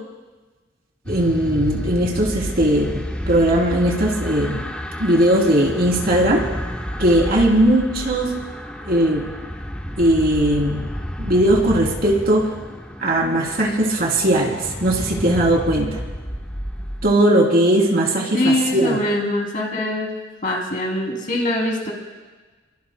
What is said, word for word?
en, en estos este, programas, en estos eh, videos de Instagram, que hay muchos eh, eh, videos con respecto a masajes faciales. No sé si te has dado cuenta. Todo lo que es masaje sí, facial. Sí, sobre el masaje facial, sí lo he visto.